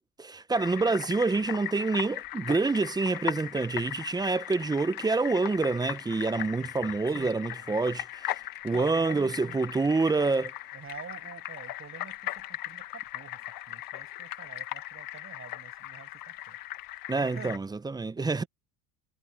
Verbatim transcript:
Cara, no Brasil a gente não tem nenhum grande assim representante. A gente tinha a época de ouro que era o Angra, né? Que era muito famoso, era muito forte. O Angra, o Sepultura. Na real, o, o, o problema é que o Sepultura ainda tá porra, sabe? Só isso que eu ia falar. Eu ia falar que eu tava errado, mas errado você tá certo. É, então, exatamente.